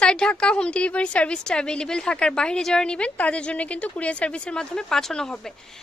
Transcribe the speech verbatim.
তাই Dhaka home delivery সার্ভিসটা available, ঢাকার বাইরে যারা নেবেন তাদের জন্য কিন্তু কুরিয়ার সার্ভিসের মাধ্যমে পাঠানো হবে।